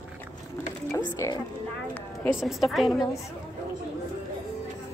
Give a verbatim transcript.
I'm scared. Here's some stuffed animals.